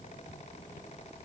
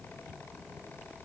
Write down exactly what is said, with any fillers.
(no speech)